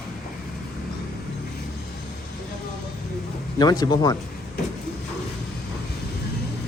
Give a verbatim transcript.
เดี๋ยวมันสิบ่ฮอด